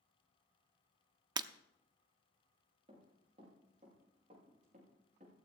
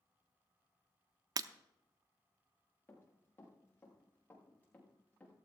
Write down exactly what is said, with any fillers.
(no speech)